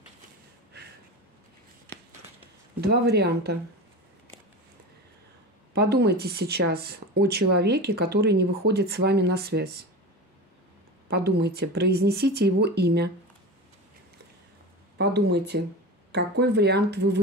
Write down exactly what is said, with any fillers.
Два варианта. Подумайте сейчас о человеке, который не выходит с вами на связь. Подумайте, произнесите его имя. Подумайте, какой вариант вы выберете.